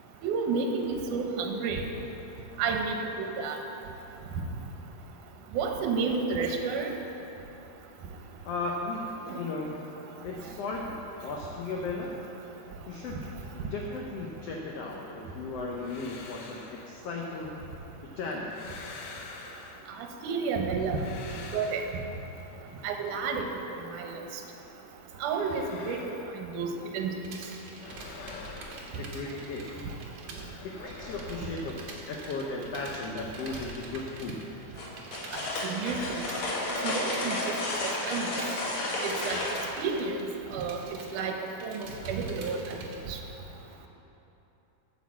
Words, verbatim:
You are making me so hungry. I need to cook that. What's the name of the restaurant? Uh, you know, it's called Austria Bella. You should definitely check it out if you are in the mood for some exciting Italian. Asteria Bella. Got it. I will add it to my list. It's always great to find those hidden gems. It really is. It makes you appreciate the effort and passion that goes into good food. Absolutely. It's not just sustenance. It's an experience. Uh, it's like a form of edible adventure.